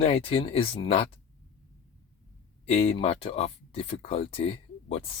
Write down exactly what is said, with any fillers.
nineteen is not a matter of difficulty, but